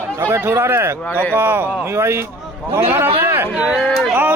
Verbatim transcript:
ဒါပဲထိုးထားတဲ့ကောင်းကောင်းမိဘကြီးကောင်းလာတယ်